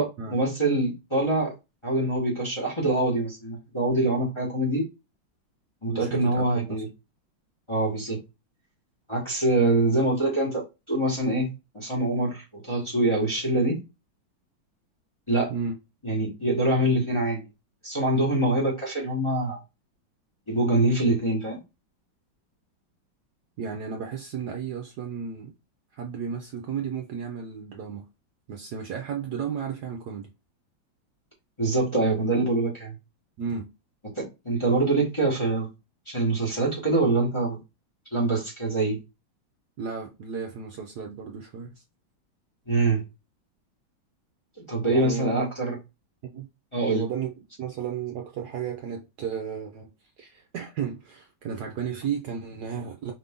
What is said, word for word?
آه. ممثل طالع حاول ان هو بيكشر احمد العوضي مثلا. احمد العوضي لو عمل حاجه كوميدي أنا مش متاكد ان هو هتتقفل أصلا. هي... اه بالظبط. عكس آه، زي ما قلت لك انت بتقول مثلا ايه عصام عمر وطه دسوقي او الشله دي، لا امم يعني يقدروا يعملوا الاثنين عادي، بس هم عندهم الموهبه الكافيه ان هم يبقوا جامدين في الاثنين، فاهم؟ يعني أنا بحس إن أي أصلا حد بيمثل كوميدي ممكن يعمل دراما، بس مش أي حد دراما يعرف يعمل كوميدي. بالظبط ايوه، ده اللي بقوله لك يعني. امم انت انت برضو ليك في في المسلسلات وكده، ولا انت افلام بس كده زي؟ لا، ليا في المسلسلات برضو شوية. امم طب ايه يعني مثلا رمضان اكتر؟ اه قول. رمضان مثلا أكتر حاجة كانت آه، كانت عجباني فيه كان آه، لا